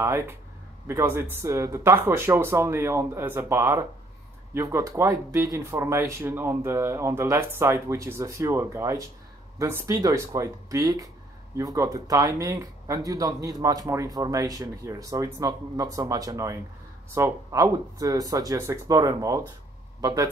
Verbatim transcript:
like, because it's uh, the Tacho shows only on as a bar. You've got quite big information on the on the left side, which is a fuel gauge. Then Speedo is quite big. You've got the timing, and you don't need much more information here, so it's not not so much annoying. So I would uh, suggest Explorer mode, but that's